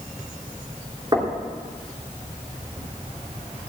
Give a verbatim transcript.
(no speech)